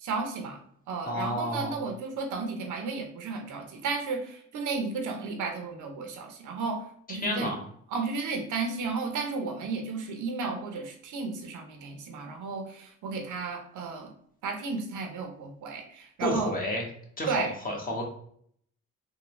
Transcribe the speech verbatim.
消息嘛。呃，然后呢，那哦，我就说等几天吧，因为也不是很着急。但是就那一个整个礼拜他都没有给我消息，然后我就觉得，天呐，哦，我就觉得有点担心。然后，但是我们也就是 email 或者是 Teams 上面联系嘛。然后我给他呃发 Teams，他也没有给我回。然不后回，这好对。好好